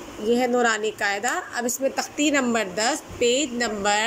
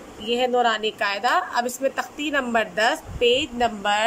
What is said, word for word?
ये है नूरानी कायदा। अब इसमें तख्ती नंबर दस पेज नंबर